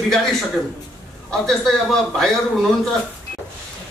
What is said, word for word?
बिगारिसक्यौँ। अब त्यस्तै अब भाइहरू हुनुहुन्छ